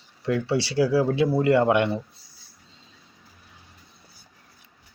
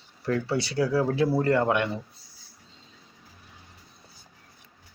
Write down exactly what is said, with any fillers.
പൈസയ്ക്കൊക്കെ വലിയ മൂല്യമാണ് പറയുന്നത്.